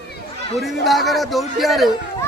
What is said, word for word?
ପୁରୀ ବିଭାଗର ଦୌଡ଼ିଆରେ